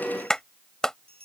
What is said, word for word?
(no speech)